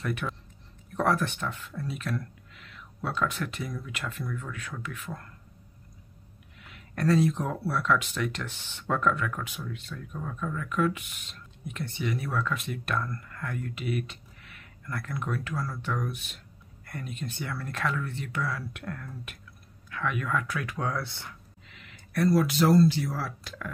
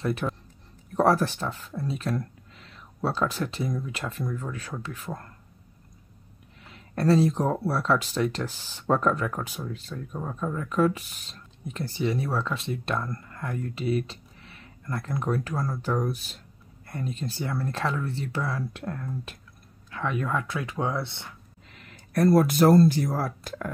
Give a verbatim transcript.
later. You got other stuff, and you can work out settings, which I think we've already showed before. And then you got workout status, workout records, sorry. So you got workout records. You can see any workouts you've done, how you did, and I can go into one of those, and you can see how many calories you burned and how your heart rate was and what zones you are at.